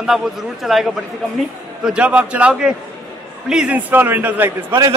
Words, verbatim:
वो जरूर चलाएगा बड़ी सी कंपनी। तो जब आप चलाओगे please install Windows like this.